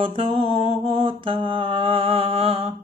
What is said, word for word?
Todota.